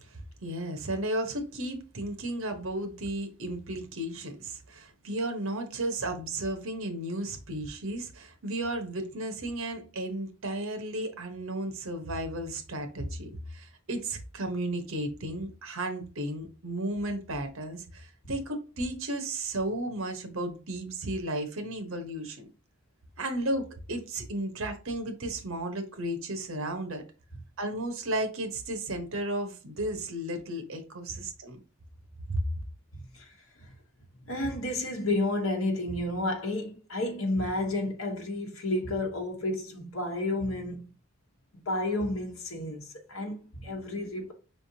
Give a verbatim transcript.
Yes, and I also keep thinking about the implications. We are not just observing a new species, we are witnessing an entirely unknown survival strategy. It's communicating, hunting, movement patterns. They could teach us so much about deep sea life and evolution. And look, it's interacting with the smaller creatures around it, almost like it's the center of this little ecosystem. And this is beyond anything, you know. I, I imagined every flicker of its biomin, biomin scenes and every rip.